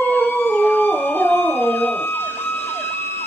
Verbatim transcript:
(no speech)